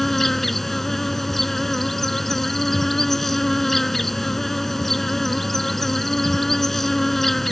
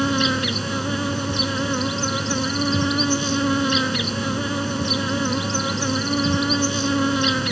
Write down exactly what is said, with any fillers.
(no speech)